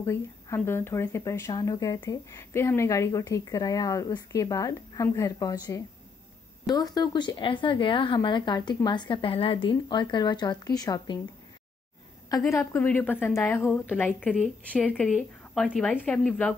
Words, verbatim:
हो गई। हम दोनों थोड़े से परेशान हो गए थे। फिर हमने गाड़ी को ठीक कराया और उसके बाद हम घर पहुंचे। दोस्तों कुछ ऐसा गया हमारा कार्तिक मास का पहला दिन और करवा चौथ की शॉपिंग। अगर आपको वीडियो पसंद आया हो तो लाइक करिए, शेयर करिए और तिवारी फैमिली व्लॉग